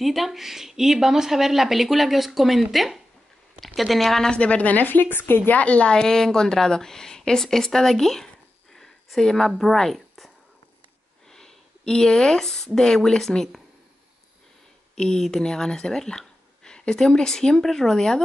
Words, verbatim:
Y vamos a ver la película que os comenté, que tenía ganas de ver de Netflix, que ya la he encontrado. Es esta de aquí, se llama Bright. Y es de Will Smith. Y tenía ganas de verla. Este hombre siempre rodeado